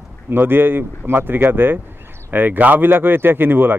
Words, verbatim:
নদীয়ে মাতৃকা দে গাঁওবিলাকো এতিয়া কিনিব লাগে।